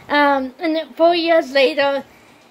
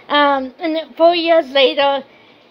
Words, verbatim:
Um, and then four years later,